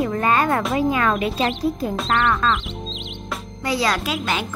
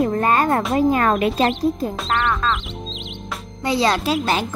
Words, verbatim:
nhiều lá và với nhau để cho chiếc kèn to. Bây giờ các bạn